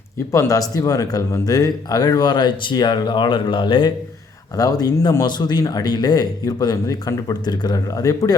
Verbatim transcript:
இப்போ அந்த அஸ்திவாரக்கல் வந்து அகழ்வாராய்ச்சியாளர்களாலே, அதாவது இந்த மசூதியின் அடியிலே இருப்பது என்பதை கண்டுபிடித்திருக்கிறார்கள். அது எப்படி